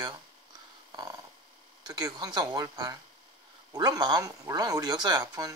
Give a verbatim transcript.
어, 특히 항상 오월팔 물론 마음 물론 우리 역사의 아픈